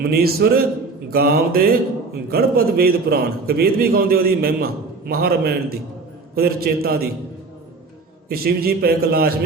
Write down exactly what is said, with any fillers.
ਮੁਨੀਸਵਰ ਗਾਉਂਦੇ ਗਣਪਤ ਵੇਦ ਪੁਰਾਣ, ਵੇਦ ਵੀ ਗਾਉਂਦੇ ਉਹਦੀ ਮਹਿਮਾ ਮਹਾਰਾਮਾਇਣ ਦੀ, ਉਹਦੇ ਰਚੇਤਾ ਦੀ, ਕਿ ਸ਼ਿਵ ਜੀ ਪੈ ਕੈਲਾਸ਼